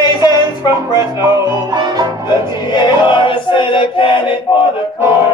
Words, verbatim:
From Fresno, the T A R set a cannon for the corn.